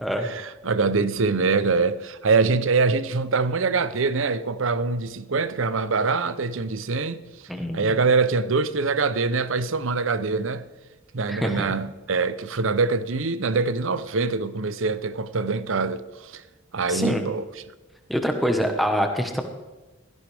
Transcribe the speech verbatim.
É. H D de cem mega, é. Aí a gente, aí a gente juntava um monte de H D, né? Aí comprava um de cinquenta, que era mais barato, aí tinha um de cem. Aí a galera tinha dois, três H D, né? Para ir somando H D, né? Na, na, na- é, que foi na década de, na década de noventa que eu comecei a ter computador em casa. Aí, Sim. poxa. E outra coisa, a questão.